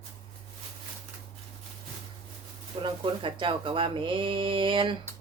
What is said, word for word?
คนลังคนข้าเจ้าก็ว่าเหม็น